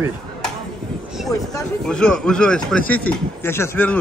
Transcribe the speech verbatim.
Ой, скажите. Уже, уже спросите, я сейчас вернусь.